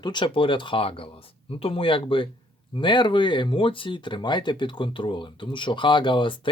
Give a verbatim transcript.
Тут ще поряд Хагалас. Ну тому якби нерви, емоції тримайте під контролем. Тому що Хагалас